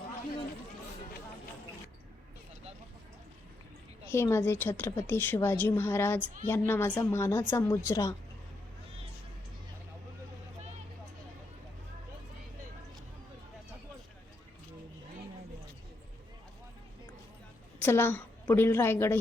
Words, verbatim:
हे माझे छत्रपती शिवाजी महाराज यांना माझा मानाचा मुजरा. चला पुढील रायगड